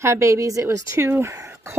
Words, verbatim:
had babies, it was too cold.